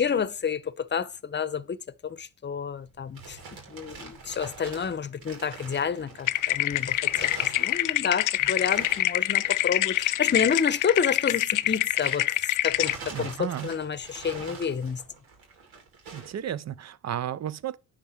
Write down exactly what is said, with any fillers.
и попытаться, да, забыть о том, что там все остальное может быть не так идеально, как мне бы хотелось. Ну да, как вариант можно попробовать. Знаешь, мне нужно что-то, за что зацепиться, вот в каком-то таком Ага, собственном ощущении уверенности. интересно. А вот смотри.